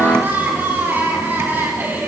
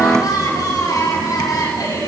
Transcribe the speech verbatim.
(no speech)